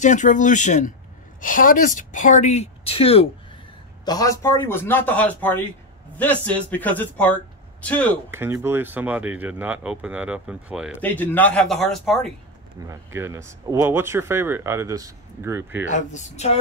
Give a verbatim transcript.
Dance Revolution. Hottest Party two. The hottest party was not the hottest party. This is, because it's part two. Can you believe somebody did not open that up and play it? They did not have the hardest party. My goodness. Well, what's your favorite out of this group here? Out of this entire